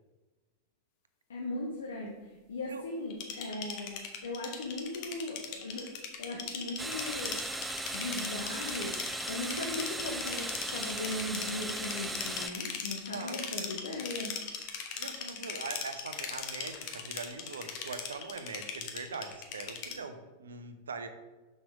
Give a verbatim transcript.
É muito estranho. E assim, é, eu acho muito. Eu acho muito bizarro. Eu não sabia que eu tinha cabelo de no carro, eu ideia. A médica viralizou. A situação não é médica de verdade. Espero que não. Não tá.